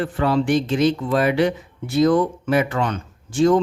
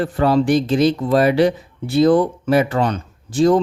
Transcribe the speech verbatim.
from the Greek word geometron. Geo